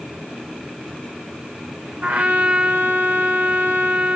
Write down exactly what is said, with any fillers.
(no speech)